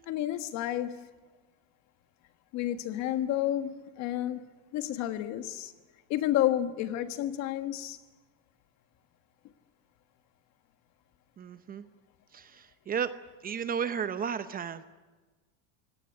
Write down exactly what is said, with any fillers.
I mean, it's life. We need to handle, and this is how it is. Even though it hurts sometimes. Hmm. Yep. Even though it hurt a lot of times.